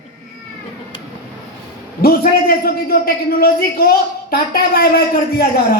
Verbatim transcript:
दूसरे देशों की जो टेक्नोलॉजी को टाटा बाय बाय कर दिया जा रहा है।